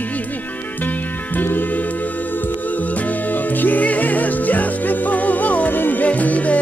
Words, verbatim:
A kiss just before morning, baby.